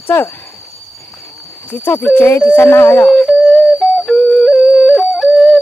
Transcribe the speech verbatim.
走，去做伫街伫山哪了。